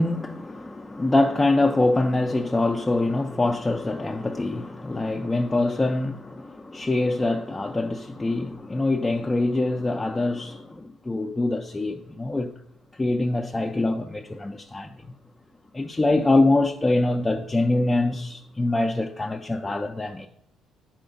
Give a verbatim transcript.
That kind of openness, it's also you know fosters that empathy. Like when person shares that authenticity, you know it encourages the others to do the same, you know it creating a cycle of a mutual understanding. It's like almost uh, you know the genuineness invites that connection rather than it.